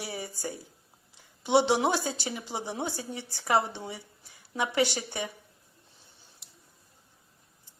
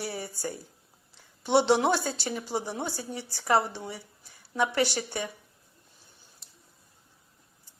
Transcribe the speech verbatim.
цей, плодоносять чи не плодоносять, мені цікаво, думаю, напишете